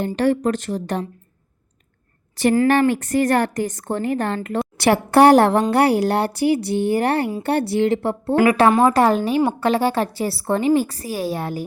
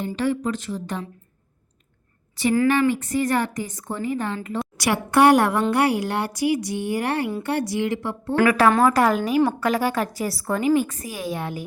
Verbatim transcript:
ఏంటో ఇప్పుడు చూద్దాం. చిన్న మిక్సీ జార్ తీసుకొని దాంట్లో చెక్క, లవంగ, ఇలాచి, జీరా ఇంకా జీడిపప్పు, రెండు టమోటాలని ముక్కలుగా కట్ చేసుకొని మిక్సీ వేయాలి.